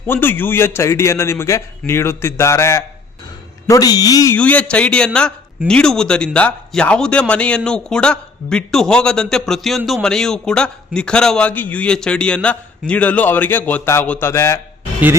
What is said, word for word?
ಒಂದು U H I ಡಿಯನ್ನು ನಿಮಗೆ ನೀಡುತ್ತಿದ್ದಾರೆ. ನೋಡಿ, ಈ ಯು ಎಚ್ ಐ ಡಿಯನ್ನ ನೀಡುವುದರಿಂದ ಯಾವುದೇ ಮನೆಯನ್ನು ಕೂಡ ಬಿಟ್ಟು ಹೋಗದಂತೆ ಪ್ರತಿಯೊಂದು ಮನೆಯೂ ಕೂಡ ನಿಖರವಾಗಿ ಯು ಎಚ್ ಐ ಡಿಯನ್ನ ನೀಡಲು ಅವರಿಗೆ ಗೊತ್ತಾಗುತ್ತದೆ.